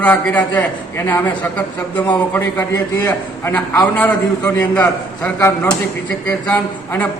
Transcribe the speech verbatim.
કર્યા છે એને અમે સખત શબ્દોમાં વખોડી કાઢીએ છીએ અને આવનારા દિવસોની અંદર સરકાર નોટિફિકેશન અને